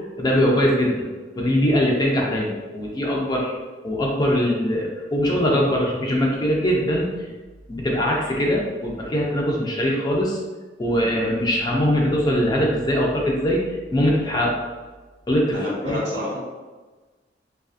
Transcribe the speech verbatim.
فده بيبقى كويس جدا، ودي دي اللي بتنجح دايما، ودي اكبر واكبر ومش هقدر اكبر، في جيمات كبيره جدا بتبقى عكس كده ويبقى فيها تنافس مش شريف خالص، ومش همهم انت توصل للهدف ازاي او التارجت ازاي، المهم انت تحقق غلطت في